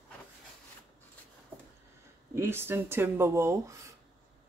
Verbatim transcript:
Eastern Timberwolf,